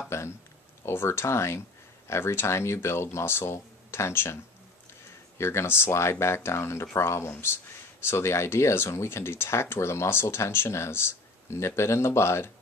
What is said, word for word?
happen over time every time you build muscle tension. You're going to slide back down into problems. So the idea is when we can detect where the muscle tension is, nip it in the bud,